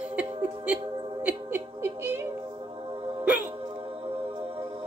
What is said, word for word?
(no speech)